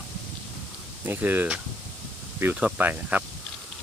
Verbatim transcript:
นี่คือวิวทั่วไปนะครับ